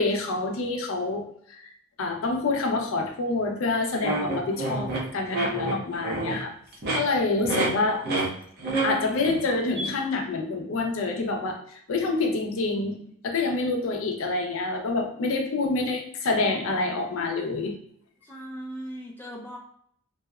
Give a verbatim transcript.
เขาที่เขาต้องพูดคำว่าขอโทษเพื่อแสดงความรับผิดชอบการกระทำนั้นออกมาเนี่ยค่ะก็เลยรู้สึกว่าอาจจะไม่ได้เจอถึงขั้นหนักเหมือนคุณอ้วนเจอที่แบบว่าเฮ้ยทำผิดจริงๆแล้วก็ยังไม่รู้ตัวอีกอะไรเงี้ยแล้วก็แบบไม่ได้พูดไม่ได้แสดงอะไรออกมาเลยใช่เจอบ่อย